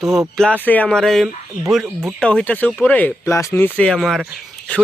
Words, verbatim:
তো প্লাসে আমার এই ভুট্টা হইতেছে উপরে, প্লাস নিচে আমার